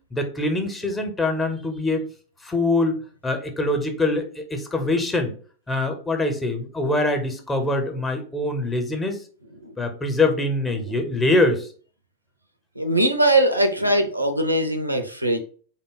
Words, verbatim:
The cleaning season turned out to be a full uh, ecological e- excavation. Uh, what I say, where I discovered my own laziness uh, preserved in uh, ye- layers. Meanwhile, I tried organizing my fridge.